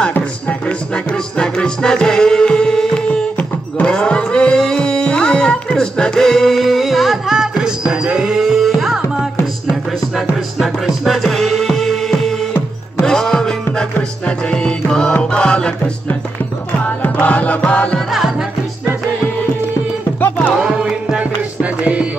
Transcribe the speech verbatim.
कृष्ण कृष्ण कृष्ण कृष्ण जय गोविंद कृष्ण जय कृष्ण जय कृष्ण कृष्ण कृष्ण कृष्ण जय गोविंद कृष्ण जय गोपाल कृष्ण गोपाल बाल बाल राधा कृष्ण जय गोविंद कृष्ण जय